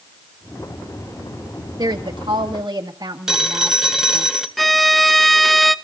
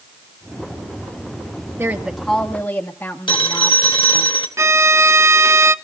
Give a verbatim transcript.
There is the tall lily and the fountain that nods.